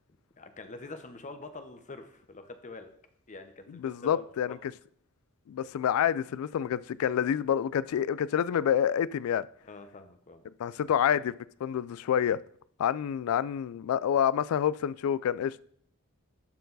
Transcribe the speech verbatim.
كان لذيذ عشان مش هو البطل صرف لو خدت بالك، يعني كان سيلفستر هو بالظبط يعني ما البطل. كانش. بس ما عادي سيلفستر ما كانش كان لذيذ برضه، ما كانش ما كانش لازم يبقى اتم يعني. اه فاهمك اه. انت حسيته عادي في اكسباندرز شويه، عن عن ما- هو مثلا هوبسون شو كان قشطه.